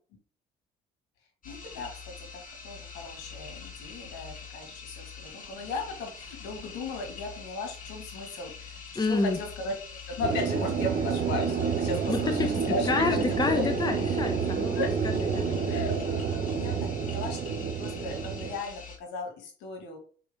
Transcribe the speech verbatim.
Ну, это да, кстати, это тоже хорошая идея, да, такая режиссерская задумка. Но я потом долго думала, и я поняла, в чем смысл, что Мгм. хотел сказать. Но опять же, может, я ошибаюсь. Это сейчас Ну, послушаешь и слушай, скажешь, что каждый, каждый, да, решается. Ну, да, скажи, да. Я так поняла, что он просто он реально показал историю